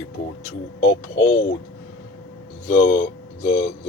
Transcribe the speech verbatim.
people to uphold the the